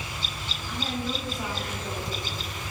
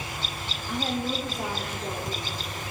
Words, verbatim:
I have no desire to go.